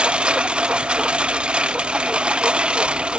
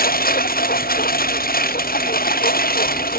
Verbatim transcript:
(no speech)